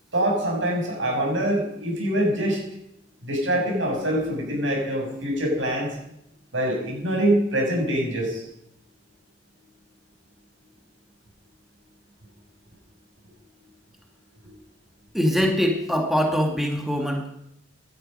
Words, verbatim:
Thoughts sometimes I wonder if you were just distracting ourselves within like uh, future plans while ignoring present dangers. Isn't it a part of being human?